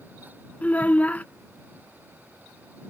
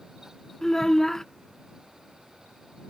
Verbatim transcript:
Mamma.